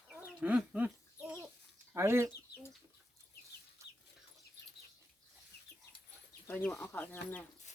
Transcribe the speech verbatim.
อืมอืมไอ้ไปอยู่เอาข่าวฉะนั้นแน่